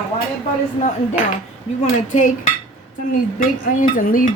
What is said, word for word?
While that butter's melting down, you're going to take some of these big onions and leave